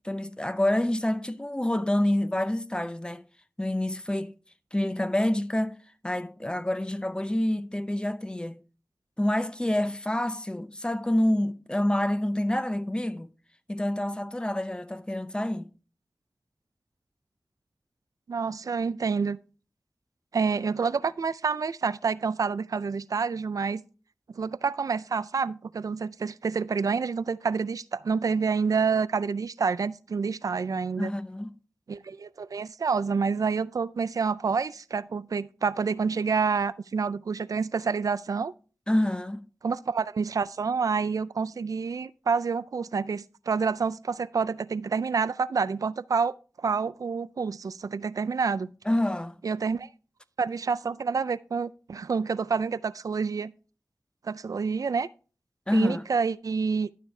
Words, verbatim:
Tô no est- agora a gente está tipo rodando em vários estágios, né? No início foi clínica médica, aí agora a gente acabou de ter pediatria. Por mais que é fácil, sabe quando não- é uma área que não tem nada a ver comigo? Então eu tava saturada já, já tava querendo sair. Nossa, eu entendo. É, eu tô louca para começar meu estágio. Tá aí cansada de fazer os estágios, mas eu tô louca para começar, sabe? Porque eu tô no terceiro terceiro período ainda, a gente não teve cadeira de está... não teve ainda cadeira de estágio, né? Disciplina de estágio ainda. Aham. E aí eu tô bem ansiosa, mas aí eu tô comecei uma pós para para poder quando chegar o final do curso eu ter uma especialização. Aham. Como eu sou formada em administração, aí eu consegui fazer um curso, né? Porque pós-graduação você pode ter, tem que ter terminado a faculdade, não importa qual qual o curso, você tem que ter terminado. Aham. Eu terminei com administração, não tem nada a ver com, com o que eu estou fazendo, que é toxicologia, toxicologia, né? Aham. Clínica e